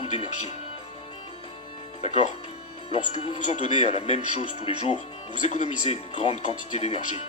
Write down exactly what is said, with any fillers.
d'énergie. D'accord ? Lorsque vous vous en donnez à la même chose tous les jours, vous économisez une grande quantité d'énergie.